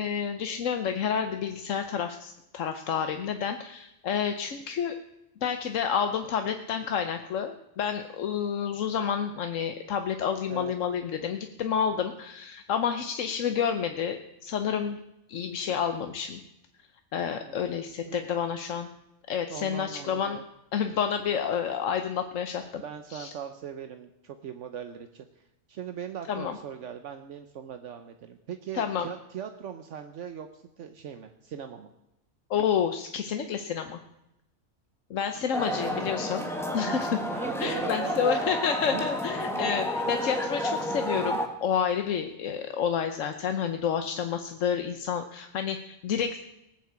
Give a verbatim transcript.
Eee, düşünüyorum da herhalde bilgisayar taraf taraftarıyım. Neden? Eee, çünkü belki de aldığım tabletten kaynaklı. Ben ııı, uzun zaman hani tablet alayım Evet. alayım alayım dedim. Gittim aldım. Ama hiç de işimi görmedi. Sanırım iyi bir şey almamışım. Eee, öyle hissettirdi bana şu an. Evet, senin Ondan açıklaman dolayı bana bir e, aydınlatma yaşattı. ben sana tavsiye veririm çok iyi modeller için. Şimdi benim de aklıma bir Tamam. soru geldi. Ben benim sorumla devam edelim. Peki Tamam. tiya- tiyatro mu sence yoksa te- şey mi? Sinema mı? Oo, kesinlikle sinema. Ben sinemacıyım biliyorsun. Ben sinema... Evet, ya tiyatroyu çok seviyorum. O ayrı bir e, olay zaten. Hani doğaçlamasıdır, insan hani direkt